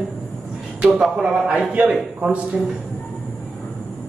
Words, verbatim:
তো তখন আমার আই কি হবে? কনস্ট্যান্ট।